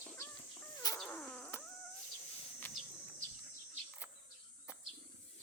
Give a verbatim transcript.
(no speech)